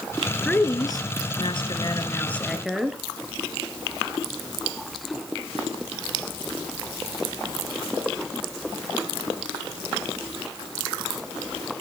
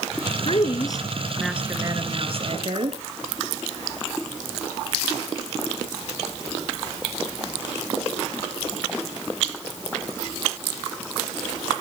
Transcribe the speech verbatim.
Freeze? Master Meadow Mouse echoed.